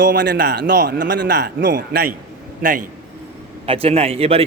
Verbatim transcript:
মানে না ন মানে না নো নাই নাই আচ্ছা নাই এবারে